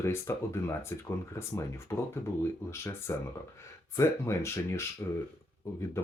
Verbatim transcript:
триста одинадцять конгресменів, проти були лише семеро. Це менше, ніж віддавали